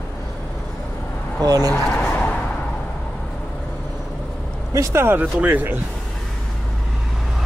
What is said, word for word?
Koonelle. Mistähän se tuli?